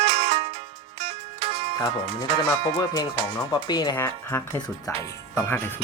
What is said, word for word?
ครับผมวันนี้ก็จะมา cover เพลงของน้องป๊อปปี้นะฮะฮักให้สุดใจต้องฮักให้สุด